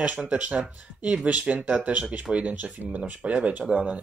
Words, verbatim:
świąteczne i wyświęta też jakieś pojedyncze filmy będą się pojawiać, ale one